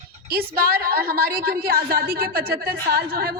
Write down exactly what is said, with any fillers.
इस बार हमारे क्योंकि आज़ादी के पचहत्तर साल जो है वो